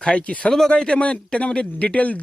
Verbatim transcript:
खायची सर्व काही ते त्याच्यामध्ये डिटेल